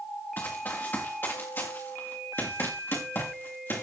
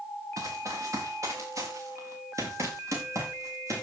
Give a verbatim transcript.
(no speech)